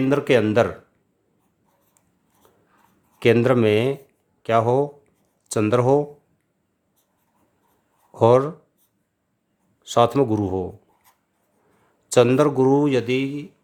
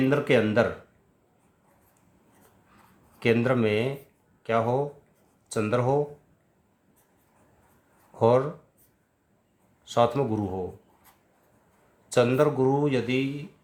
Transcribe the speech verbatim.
केंद्र के अंदर, केंद्र में क्या हो, चंद्र हो और साथ में गुरु हो। चंद्र गुरु यदि